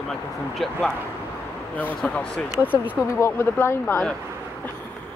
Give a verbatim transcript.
Making them jet black. You know, once I can't see. Well, somebody's going to be walking with a blind man. Yeah.